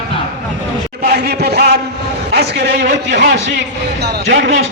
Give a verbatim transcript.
বাহিনী প্রধান আজকের এই ঐতিহাসিক জন্ম